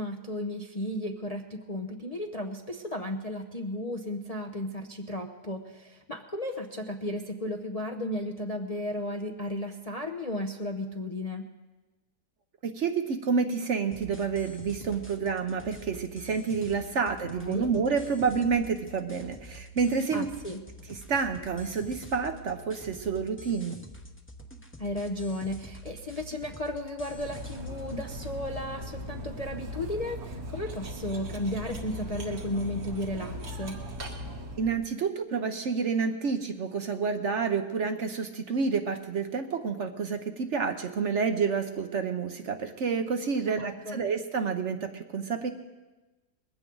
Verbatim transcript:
i miei figli e corretto i compiti, mi ritrovo spesso davanti alla T V senza pensarci troppo. Ma come faccio a capire se quello che guardo mi aiuta davvero a, ri- a rilassarmi o è solo abitudine? E chiediti come ti senti dopo aver visto un programma, perché se ti senti rilassata e di buon Ok? umore, probabilmente ti fa bene, mentre se Ah sì, ti stanca o insoddisfatta, forse è solo routine. hai ragione. E se invece mi accorgo che guardo la T V da sola soltanto per abitudine, come posso cambiare senza perdere quel momento di relax? Innanzitutto prova a scegliere in anticipo cosa guardare oppure anche a sostituire parte del tempo con qualcosa che ti piace, come leggere o ascoltare musica, perché così il relax Certo. resta ma diventa più consapevole.